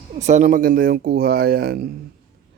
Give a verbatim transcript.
Sana maganda yung kuha. Ayan.